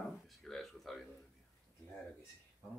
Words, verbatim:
¿No? Que sí que la he disfrutado viendo el vídeo. Claro que sí. Vamos.